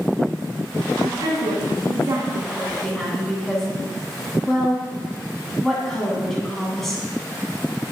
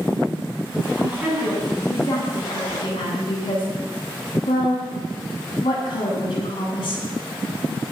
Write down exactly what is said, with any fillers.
Because, well, what color would you call this?